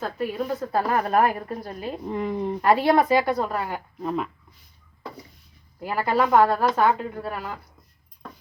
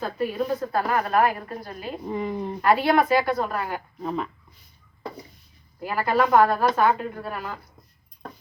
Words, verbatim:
சத்து இரும்பு சத்தெல்லாம் அதெல்லாம் இருக்குன்னு சொல்லி அதிகமாக சேர்க்க சொல்கிறாங்க. ஆமாம், எனக்கெல்லாம் இப்போ அதை தான் சாப்பிட்டுக்கிட்டு இருக்கிறேன் நான்.